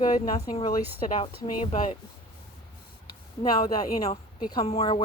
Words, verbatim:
good. Nothing really stood out to me, but now that, you know, become more aware